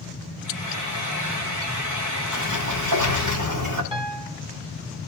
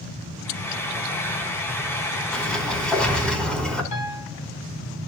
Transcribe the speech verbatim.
(no speech)